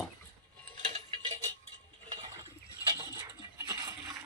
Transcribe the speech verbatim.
(no speech)